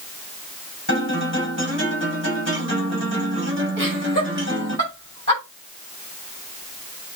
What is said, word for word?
(no speech)